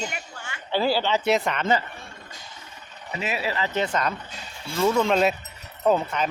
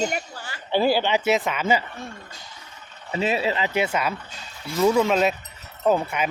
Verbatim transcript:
เล็กกว่าอันนี้ เอส อาร์ เจ สามเนี่ยอันนี้ เอส อาร์ เจ สามรู้รุ่นมาเลยเพราะผมขาย